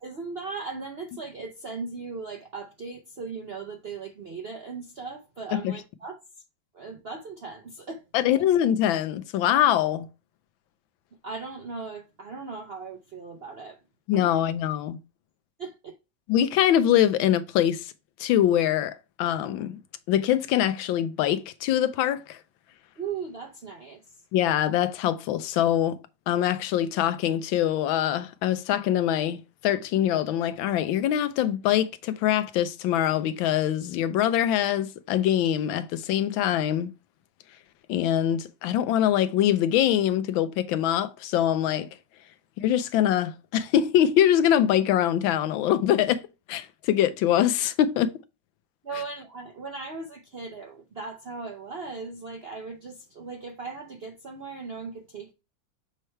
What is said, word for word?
Isn't that? And then it's like it sends you like updates so you know that they like made it and stuff. But I'm like, that's that's intense. That is intense. Wow. I don't know if I don't know how I would feel about it. No, I know. We kind of live in a place too where um the kids can actually bike to the park. Ooh, that's nice. Yeah, that's helpful. So I'm actually talking to uh I was talking to my thirteen year old. I'm like, all right, you're gonna have to bike to practice tomorrow because your brother has a game at the same time and I don't want to like leave the game to go pick him up. So I'm like, you're just gonna you're just gonna bike around town a little bit to get to us. No, when I, when I was a kid, it, that's how it was. Like I would just like if I had to get somewhere and no one could take